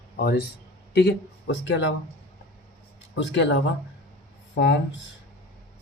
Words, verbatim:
और इस ठीक है। उसके अलावा उसके अलावा फॉर्म्स